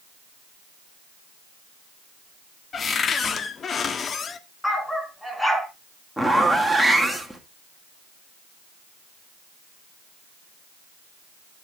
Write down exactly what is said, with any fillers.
(no speech)